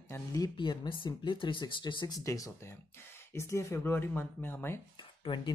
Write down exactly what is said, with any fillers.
and leap year में simply three sixty six days होते हैं, इसलिए फरवरी मंथ में हमें ट्वेंटी